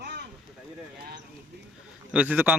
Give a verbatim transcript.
Terus itu Kang